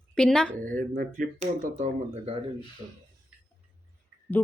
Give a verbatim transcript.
pin clip ಅಂತ ತಗೊಂಬಂದೆ ಗಾಡಿ